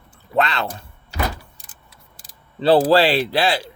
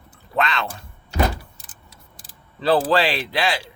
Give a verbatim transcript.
Wow. No way. That